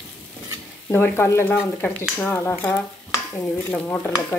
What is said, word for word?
இந்த மாதிரி கல்லெல்லாம் வந்து கிடச்சிச்சின்னா அழகாக எங்கள் வீட்டில் மோட்டரில் க